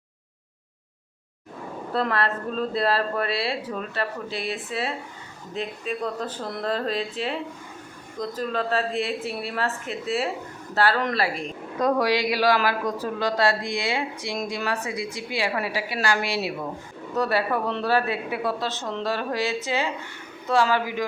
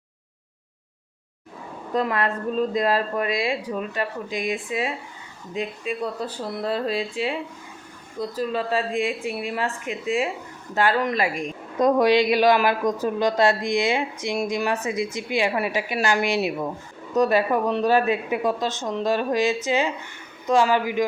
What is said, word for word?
তো মাছগুলো দেওয়ার পরে ঝোলটা ফুটে গেছে, দেখতে কত সুন্দর হয়েছে। কচুরলতা দিয়ে চিংড়ি মাছ খেতে দারুণ লাগে। তো হয়ে গেল আমার কচুরলতা দিয়ে চিংড়ি মাছের রেসিপি। এখন এটাকে নামিয়ে নিব। তো দেখো বন্ধুরা, দেখতে কত সুন্দর হয়েছে। তো আমার ভিডিও